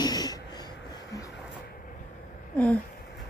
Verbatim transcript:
嗯。